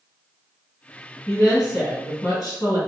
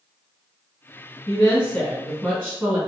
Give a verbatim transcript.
He then said with much solemnity,